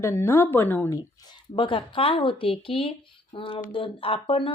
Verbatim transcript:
न बनवणे. बघा काय होते की आपण